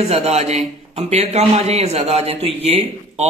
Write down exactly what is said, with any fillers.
ज्यादा आ जाए, अम्पेयर कम आ जाए या ज्यादा आ जाए, तो ये